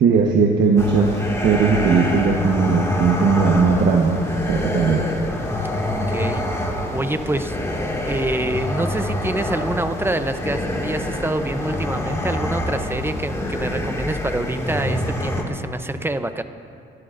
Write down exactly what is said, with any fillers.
Sí, así es que hay muchas series y películas que se relacionan con la misma trama, exactamente. Ok. Oye, pues eh, no sé si tienes alguna otra de las que has- hayas estado viendo últimamente, alguna otra serie que, que me recomiendes para ahorita, este tiempo que se me acerca de vacaciones.